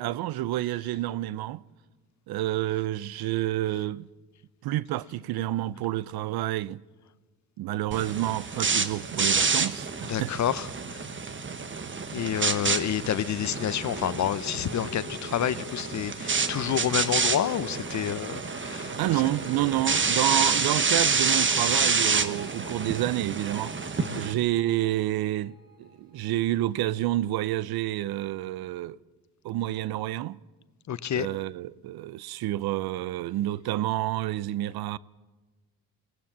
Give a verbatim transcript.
avant, je voyageais énormément. Euh, je, plus particulièrement pour le travail, malheureusement, pas toujours pour les vacances. D'accord. Et euh, et t'avais des destinations, enfin bon, si c'était dans le cadre du travail, du coup c'était toujours au même endroit ou c'était euh, Ah non, non, non. Dans, dans le cadre de mon travail au, au cours des années, évidemment, j'ai j'ai eu l'occasion de voyager euh, au Moyen-Orient, Ok, euh, euh, sur euh, notamment les Émirats